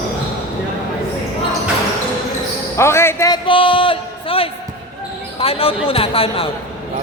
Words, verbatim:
Okay, dead ball! Sois! Time out muna, time out.